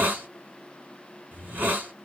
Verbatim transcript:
(no speech)